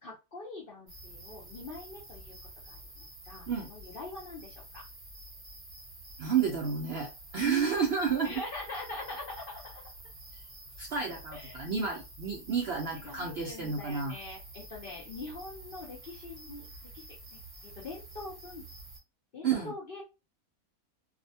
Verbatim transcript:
かっこいい男性をにまいめということがありますが、うん、その由来は何でしょうか？なんでだろうね。二重だからとかにまい 2, 2がなんか関係してんのかな。ね、えっとね日本の歴史に歴史えっと伝統文伝統芸、うん